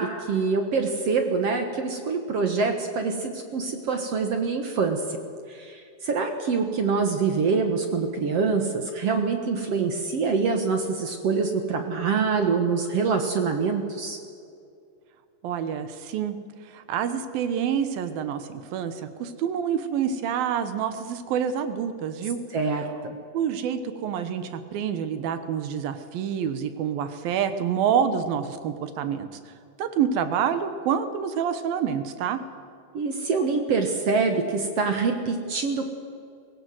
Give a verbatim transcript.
que eu percebo, né, que eu escolho projetos parecidos com situações da minha infância. Será que o que nós vivemos quando crianças realmente influencia aí as nossas escolhas no trabalho, nos relacionamentos? Olha, sim, as experiências da nossa infância costumam influenciar as nossas escolhas adultas, viu? Certo. O jeito como a gente aprende a lidar com os desafios e com o afeto molda os nossos comportamentos, tanto no trabalho quanto nos relacionamentos, tá? E se alguém percebe que está repetindo